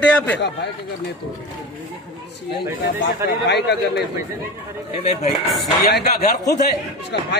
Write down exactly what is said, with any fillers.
यहाँ पे भाई का करने तो भाई का करने तो नहीं भाई सीएम का घर खुद है उसका भाई